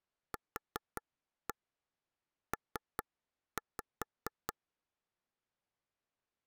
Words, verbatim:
(no speech)